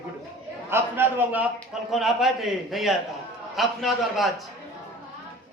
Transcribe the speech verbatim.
आप सुना दो बाबू, आप कल कौन आप आए थे? नहीं आया था, आप सुना दो और बात।